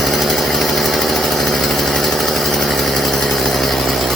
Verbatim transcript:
(no speech)